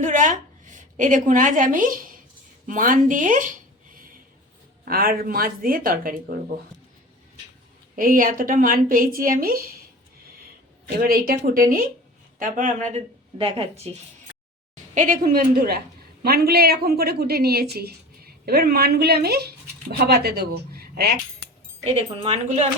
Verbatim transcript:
বন্ধুরা এই দেখুন আজ আমি মান দিয়ে আর মাছ দিয়ে তরকারি করব। এই এতটা মান পেয়েছি আমি, এবার এইটা কুটে নিই, তারপর আপনাদের দেখাচ্ছি। এই দেখুন বন্ধুরা মানগুলো এরকম করে কুটে নিয়েছি। এবার মানগুলো আমি ভাপাতে দেবো। আর এক এই দেখুন মানগুলো আমি